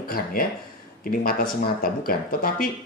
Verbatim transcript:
bukan ya, kenikmatan semata, bukan. Tetapi